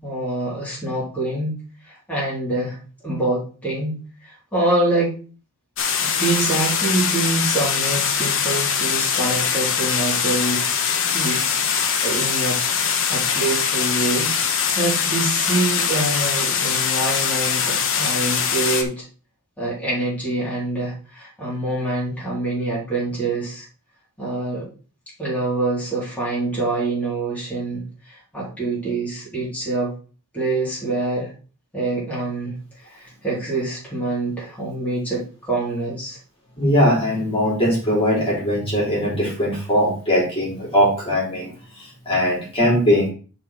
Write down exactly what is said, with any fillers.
uh, snorkeling, and uh, boating. Or like these activities uh, make people feel connected to nature if, in a, a playful way. Like the sea uh, environment uh, encourage uh, energy and uh, a moment. Uh, many adventures uh, lovers uh, find joy in ocean activities. It's a place where uh, um, existment meets a calmness. Yeah, and mountains provide adventure in a different form, trekking, rock climbing, and camping.